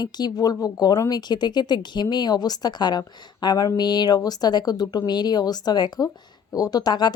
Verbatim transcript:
কি বলবো, গরমে খেতে খেতে ঘেমে অবস্থা খারাপ। আর আমার মেয়ের অবস্থা দেখো, দুটো মেয়েরই অবস্থা দেখো। ও তো তাকাতে